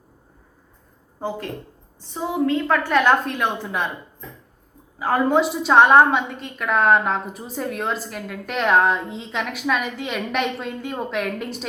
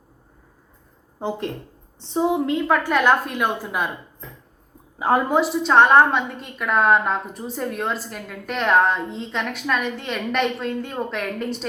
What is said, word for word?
Okay, so మీ పట్ల ఎలా feel అవుతున్నారు? ఆల్మోస్ట్ చాలామందికి ఇక్కడ నాకు చూసే వ్యూవర్స్కి ఏంటంటే ఈ కనెక్షన్ అనేది ఎండ్ అయిపోయింది, ఒక ఎండింగ్ స్టేజ్